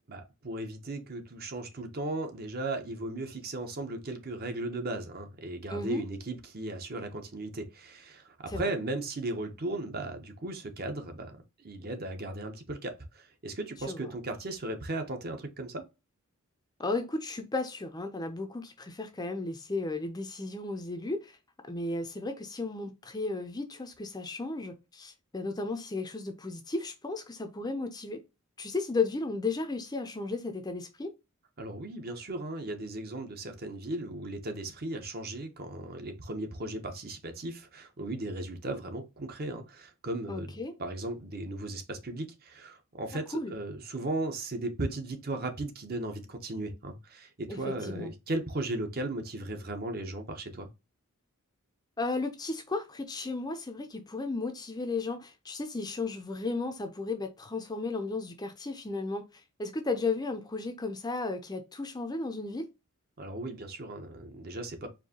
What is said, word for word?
Bah, pour éviter que tout change tout le temps, déjà, il vaut mieux fixer ensemble quelques règles de base, hein, et garder Mmh. une équipe qui assure la continuité. C'est vrai. Après, même si les rôles tournent, bah, du coup, ce cadre, bah, il aide à garder un petit peu le cap. Est-ce que tu Je penses que vois. ton quartier serait prêt à tenter un truc comme ça? Alors écoute, je suis pas sûre, hein. Tu en as beaucoup qui préfèrent quand même laisser, heu, les décisions aux élus. Ah mais, heu, c'est vrai que si on montrait, heu, vite, tu vois, ce que ça change, bah, notamment si c'est quelque chose de positif, je pense que ça pourrait motiver. Tu sais si d'autres villes ont déjà réussi à changer cet état d'esprit? Alors oui, bien sûr, hein, il y a des exemples de certaines villes où l'état d'esprit a changé quand les premiers projets participatifs ont eu des résultats vraiment concrets, hein, comme euh, OK. par exemple des nouveaux espaces publics. En Ah fait, cool, euh, souvent, c'est des petites victoires rapides qui donnent envie de continuer, hein. Et toi, euh, effectivement. quel projet local motiverait vraiment les gens par chez toi? Heu, le petit square près de chez moi, c'est vrai qu'il pourrait motiver les gens. Tu sais, s'il change vraiment, ça pourrait, bah, transformer l'ambiance du quartier finalement. Est-ce que tu as déjà vu un projet comme ça, heu, qui a tout changé dans une ville? Alors oui, bien sûr, hein, déjà, c'est pas